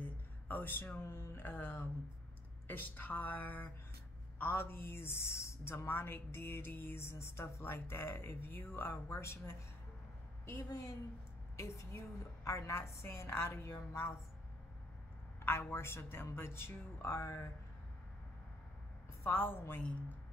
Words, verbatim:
Oshun, um, Ishtar, all these demonic deities and stuff like that. If you are worshiping, even if you are not saying out of your mouth, I worship them, but you are following